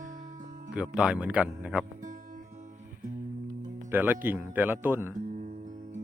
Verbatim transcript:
เกือบตายเหมือนกันนะครับแต่ละกิ่งแต่ละต้น